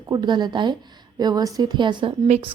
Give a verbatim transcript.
कूट घालत आहे. व्यवस्थित हे असं मिक्स